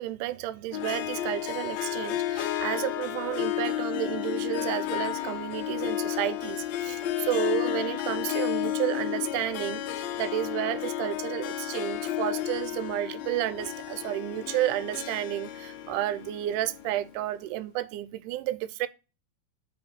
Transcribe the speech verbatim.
Impacts of this where this cultural exchange has a profound impact on the individuals as well as communities and societies. So when it comes to a mutual understanding, that is where this cultural exchange fosters the multiple underst- sorry mutual understanding or the respect or the empathy between the different